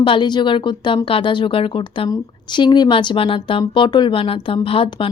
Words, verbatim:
বালি জোগাড় করতাম, কাদা জোগাড় করতাম, চিংড়ি মাছ বানাতাম, পটল বানাতাম, ভাত বানাতাম।